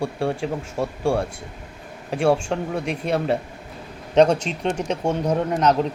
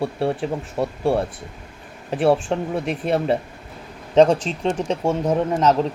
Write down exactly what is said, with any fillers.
করতে হচ্ছে এবং সত্য আছে। যে অপশানগুলো দেখি আমরা, দেখো চিত্রটিতে কোন ধরনের নাগরিক